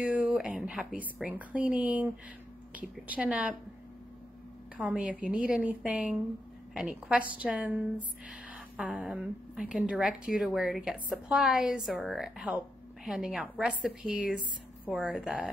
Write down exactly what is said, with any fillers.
and happy spring cleaning. Keep your chin up. Call me if you need anything, any questions. Um, I can direct you to where to get supplies or help handing out recipes for the